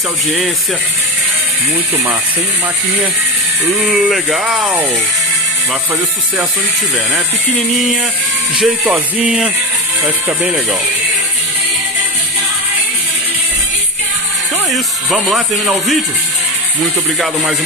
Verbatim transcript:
Audiência, muito massa, hein? Maquininha legal, vai fazer sucesso onde tiver, né? Pequenininha, jeitosinha, vai ficar bem legal. Então é isso, vamos lá terminar o vídeo? Muito obrigado mais uma